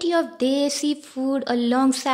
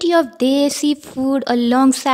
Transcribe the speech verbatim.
variety of desi food alongside